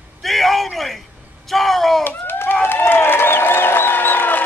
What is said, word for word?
the only Charles Barkley!